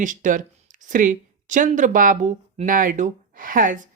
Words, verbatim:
Minister Sri Chandrababu Naidu has